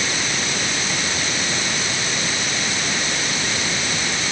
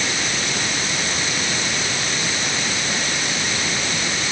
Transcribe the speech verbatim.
(no speech)